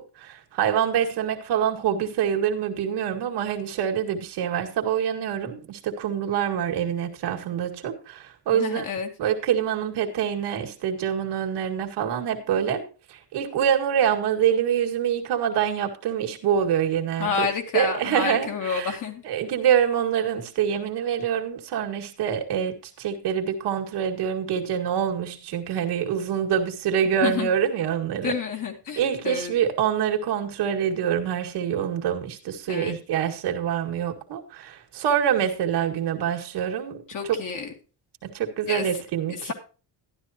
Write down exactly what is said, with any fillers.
Hayvan beslemek falan hobi sayılır mı bilmiyorum ama hani şöyle de bir şey var. Sabah uyanıyorum. İşte kumrular var evin etrafında çok. O yüzden Evet. böyle klimanın peteğine işte camın önlerine falan hep böyle ilk uyanır uyanmaz elimi yüzümü yıkamadan yaptığım iş bu oluyor genelde işte. Harika, harika bir olay. E, Gidiyorum onların işte yemini veriyorum. Sonra işte e, çiçekleri bir kontrol ediyorum. Gece ne olmuş? Çünkü hani uzun da bir süre görmüyorum ya Değil onları. mi? İlk iş Evet, bir onları kontrol ediyorum. Her şey yolunda mı? İşte suya evet. ihtiyaçları var mı yok mu? Sonra mesela güne başlıyorum. Çok Çok iyi. çok güzel Ya, s- etkinlik.